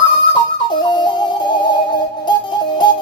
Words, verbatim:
(no speech)